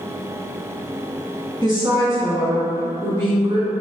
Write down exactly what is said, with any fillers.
His sides, however, were being